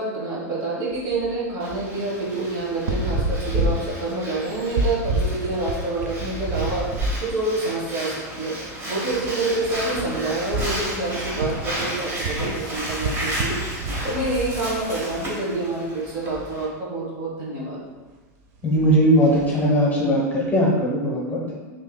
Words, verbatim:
बना बता दें कि कहीं न कहीं खाने की या फिर जो ध्यान रखें खासकर से जब आप सफ़र में जा रहे हैं, नहीं तो परिस्थितियाँ रास्ते में रखने के अलावा कुछ और भी समस्या हो सकती है। मुझे अच्छी तरीके से आपने समझाया और मुझे इस बारे में बात करने का तो मैं यही काम करता हूँ कि जल्दी हमारी फिर से बात हो। आपका बहुत-बहुत धन्यवाद। जी, मुझे भी बहुत अच्छा लगा आपसे बात करके। आपका भी बहुत-बहुत धन्यवाद।